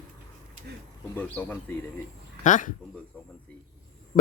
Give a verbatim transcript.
ผมเบิกสองพันสี่เลยพี่ฮะผมเบิกสองพันสี่